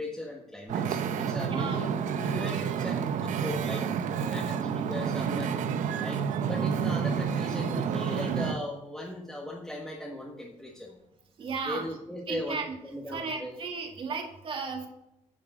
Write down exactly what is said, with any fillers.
temperature and climate which are very good, like the summer, right? But in the other countries, it will be like uh, one uh, one climate and one temperature. They Yeah, will face the we one can climate for and one temperature. every like uh,